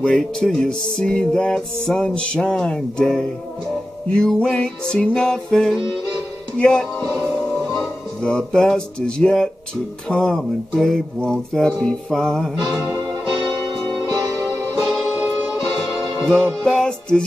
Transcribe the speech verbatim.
Wait till you see that sunshine day. You ain't seen nothing yet. The best is yet to come, and babe, won't that be fine? The best is